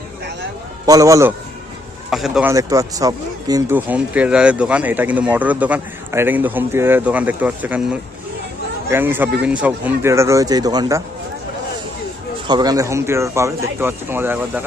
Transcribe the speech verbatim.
বলো বলো পাশের দোকান দেখতে পাচ্ছ সব কিন্তু হোম থিয়েটারের দোকান, এটা কিন্তু মোটরের দোকান আর এটা কিন্তু হোম থিয়েটারের দোকান দেখতে পাচ্ছ। এখানে এখানে সব বিভিন্ন সব হোম থিয়েটার রয়েছে এই দোকানটা, সব এখানে হোম থিয়েটার পাবে দেখতে পাচ্ছ তোমাদের একবার দেখা।